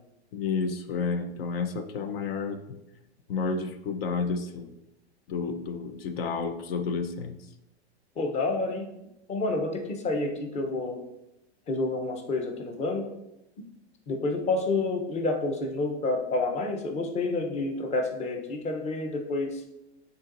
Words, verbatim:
Isso, é. Então essa que é a maior, maior dificuldade, assim, do, do, de dar aula para os adolescentes. Pô, da hora, hein? Ô, mano, eu vou ter que sair aqui que eu vou resolver umas coisas aqui no banco. Depois eu posso ligar pra você de novo pra falar mais. Eu gostei de de trocar essa ideia aqui. Quero ver depois